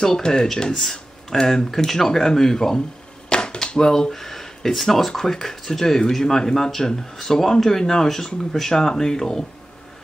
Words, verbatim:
Still pages. Um, can she not get a move on? Well, it's not as quick to do as you might imagine. So what I'm doing now is just looking for a sharp needle